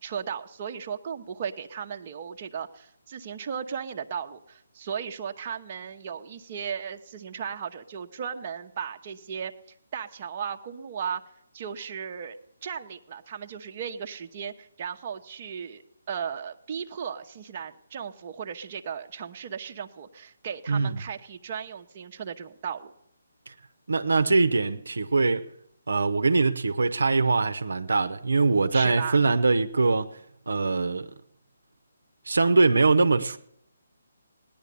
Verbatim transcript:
车道，所以说更不会给他们留这个自行车专业的道路。所以说他们有一些自行车爱好者就专门把这些大桥啊、公路啊，就是占领了，他们就是约一个时间，然后去呃逼迫新西兰政府或者是这个城市的市政府给他们开辟专用自行车的这种道路。嗯、那那这一点体会。呃，我跟你的体会差异化还是蛮大的，因为我在芬兰的一个呃相对没有那么出